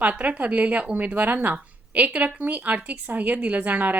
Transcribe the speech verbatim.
पात्र ठरलेल्या उमेदवारांना एक रकमी आर्थिक सहाय्य दिलं जाणार आहे.